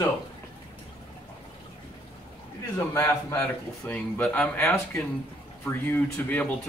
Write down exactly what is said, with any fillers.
So, it is a mathematical thing, but I'm asking for you to be able to